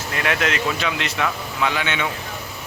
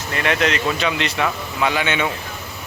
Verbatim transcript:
నేనైతే ఇది కొంచెం తీసిన, మళ్ళీ నేను